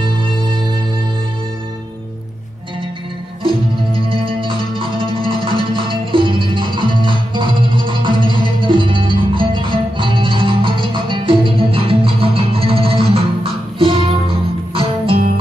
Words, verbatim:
(no speech)